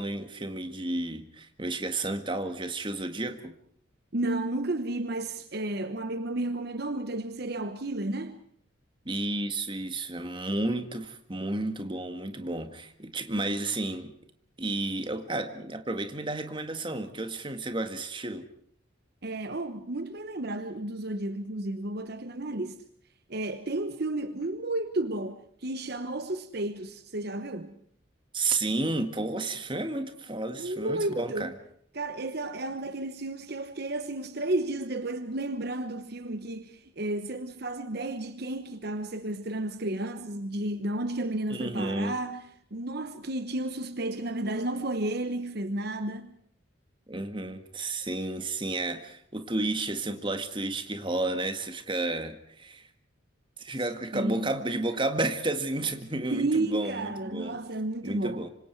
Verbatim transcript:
Um filme de investigação e tal, já assistiu Zodíaco? Não, nunca vi, mas é, um amigo meu me recomendou muito. É de um serial killer, né? Isso, isso, é muito, muito bom, muito bom. E, tipo, mas assim, e eu, ah, aproveita e me dá recomendação. Que outros filmes você gosta desse estilo? É, oh, muito bem lembrado do Zodíaco, inclusive. Vou botar aqui na minha lista. É, tem um filme muito bom que chama Os Suspeitos. Você já viu? Sim, pô, esse filme é muito foda, esse filme é muito bom, Muito! cara. Cara, esse é, é um daqueles filmes que eu fiquei, assim, uns três dias depois lembrando do filme, que é, você não faz ideia de quem que estava sequestrando as crianças, de, de onde que a menina foi Uhum, parar. Nossa, que tinha um suspeito que, na verdade, não foi ele que fez nada. uhum. Sim, sim, é o twist, assim, o plot twist que rola, né? Você fica, você fica com a boca, Sim, ab- de boca aberta, assim, muito sim, bom, muito cara. bom, Nossa, é muito muito bom. bom.